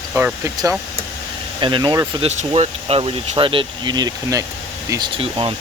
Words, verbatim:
or pigtail. And in order for this to work, I already tried it, you need to connect these two on